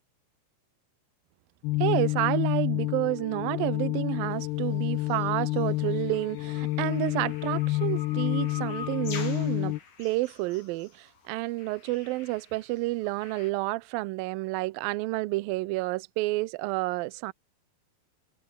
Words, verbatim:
Yes, I like because not everything has to be fast or thrilling, and these attractions teach something new in a playful way. And uh, children especially learn a lot from them, like animal behavior, space, uh,